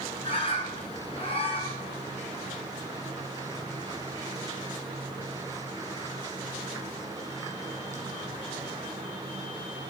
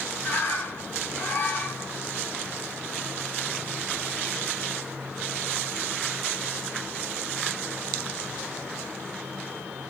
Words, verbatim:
(no speech)